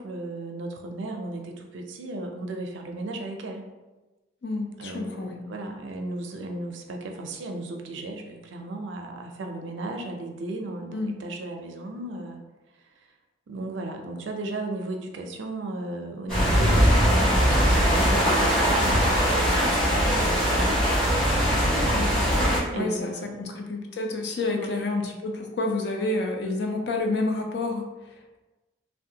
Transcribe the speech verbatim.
heu, notre mère, on était tout petits, heu, on devait faire le ménage avec elle. Mmh, je comprends, Heu, ouais. Mmh. Voilà, elle nous elle nous c'est pas qu'elle enfin si, elle nous obligeait, je clairement à à faire le ménage, à l'aider dans dans les Mmh. tâches de la maison, heu, donc voilà. Donc tu vois déjà au niveau éducation, heu, au niveau éducation, on a on a vraiment pas pas super, heu, Ouais, ça ça et contribue peut-être aussi à éclairer un petit peu pourquoi vous avez, heu, évidemment pas le même rapport